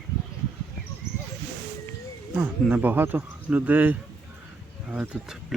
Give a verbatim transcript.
Небагато людей, але тут